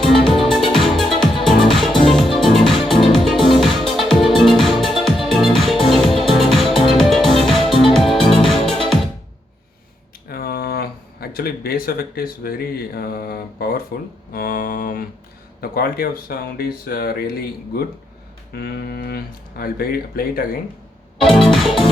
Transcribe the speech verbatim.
Uh, Actually, bass effect is very uh, powerful. Um, the quality of sound is uh, really good. Mm, I'll play, play it again.